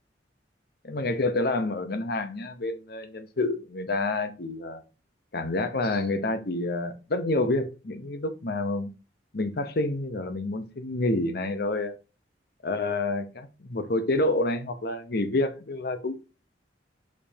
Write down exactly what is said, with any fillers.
Thế mà ngày xưa tớ làm ở ngân hàng nhá, bên ờ, nhân sự người ta chỉ là cảm giác là người ta chỉ ờ, rất nhiều việc những cái lúc mà mình phát sinh như kiểu là mình muốn xin nghỉ này, rồi ờ, các một số chế độ này, hoặc là nghỉ việc, tức là cũng